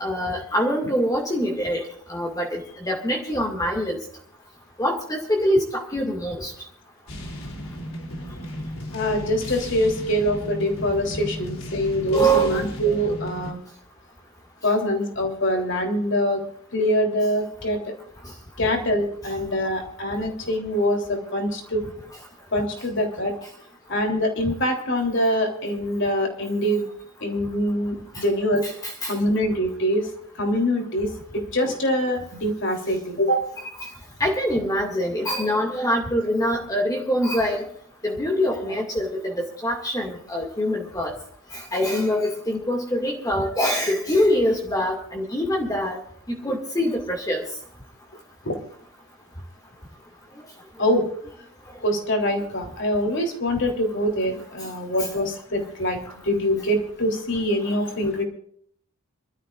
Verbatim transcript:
Uh, around to watching it yet, uh, but it's definitely on my list. What specifically struck you the most? Uh, just a sheer scale of the deforestation, seeing those massive uh, thousands of uh, land uh, cleared uh, cat- cattle and uh, annexing was a punch to punch to the gut, and the impact on the in, uh, indi- indigenous communities communities it just uh, devastating. I can imagine it's not hard to rena- uh, reconcile the beauty of nature with the destruction uh, human cause. I remember visiting Costa Rica a few years back, and even there you could see the pressures. Oh, Costa Rica. I always wanted to go there. Uh, what was it like? Did you get to see any of Ingrid?